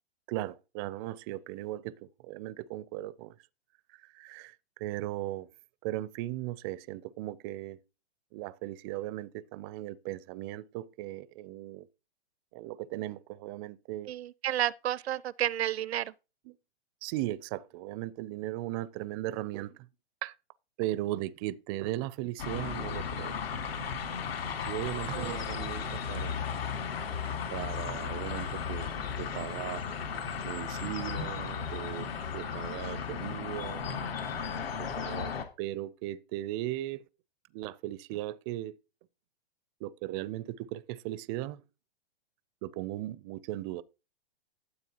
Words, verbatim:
Claro, claro, no, sí, opino igual que tú, obviamente concuerdo con eso. Pero, pero en fin, no sé, siento como que la felicidad obviamente está más en el pensamiento que en, en lo que tenemos, pues obviamente. Sí, en las cosas o que en el dinero. Sí, exacto, obviamente el dinero es una tremenda herramienta, pero de que te dé la felicidad no lo creo. Sí, obviamente es una herramienta para, para obviamente que, que paga medicina, que, que paga comida, pero que te dé la felicidad que lo que realmente tú crees que es felicidad, lo pongo mucho en duda.